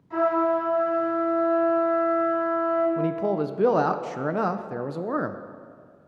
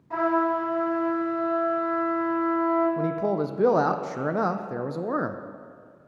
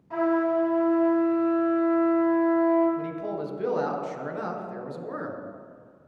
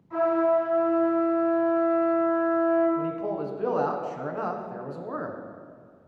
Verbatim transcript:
When he pulled his bill out, sure enough, there was a worm.